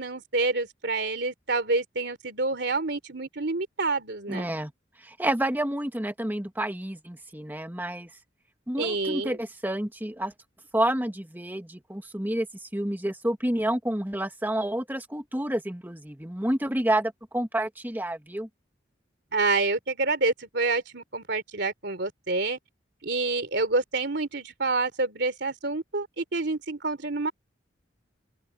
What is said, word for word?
financeiros para eles talvez tenham sido realmente muito limitados, né. É. É, varia muito, né, também do país em si, né, mas muito Sim. interessante a s forma de ver, de consumir esses filmes e a sua opinião com relação a outras culturas, inclusive. Muito obrigada por compartilhar, viu. Ah, eu que agradeço, foi ótimo compartilhar com você, e eu gostei muito de falar sobre esse assunto e que a gente se encontre numa